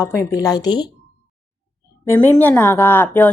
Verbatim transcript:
ဖွင့်ပေးလိုက်သည်မမေမျက်နှာကပျော်